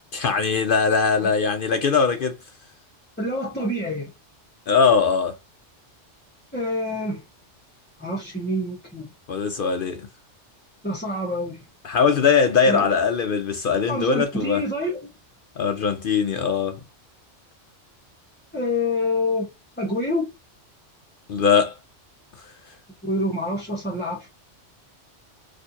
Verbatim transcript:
يعني لا لا لا، يعني لا كده ولا كده. اللي هو الطبيعي. اه اه. آه، معرفش مين ممكن. ولا سؤالين. ده صعب أوي. حاول تضيق الدايرة على الأقل بال- بالسؤالين دولت أرجنتيني وما. طيب. أرجنتيني اه. آه، أجويرو. لا. أجويرو معرفش أصلا لعب.